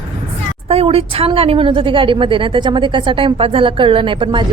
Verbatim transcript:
एवढी छान गाणी म्हणत होती गाडीमध्ये ना, त्याच्यामध्ये कसा टाइमपास झाला कळलं नाही, पण माझी